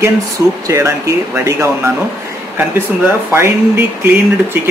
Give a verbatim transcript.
Chicken soup చేయడానికి రెడీగా ఉన్నాను. కనిపిస్తుంది కదా, ఫైన్లీ క్లీన్డ్ చికెన్